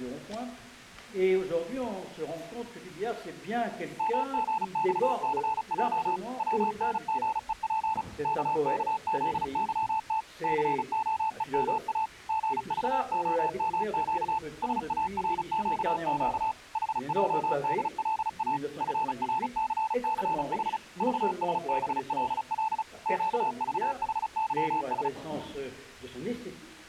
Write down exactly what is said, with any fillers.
du rond-point. Et aujourd'hui, on se rend compte que Filière, c'est bien quelqu'un qui déborde largement au-delà du théâtre. C'est un poète, c'est un essayiste, c'est un philosophe. Et tout ça, on l'a découvert depuis assez peu de temps, depuis l'édition des Carnets en marche. Un énorme pavé, de mille neuf cent quatre-vingt-dix-huit, extrêmement riche, non seulement pour la connaissance de la personne de Filière, mais pour la connaissance de son esthétique.